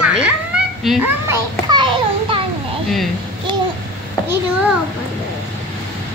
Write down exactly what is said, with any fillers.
అమ్మ ఇక్కడ ఉంటాను. ఇది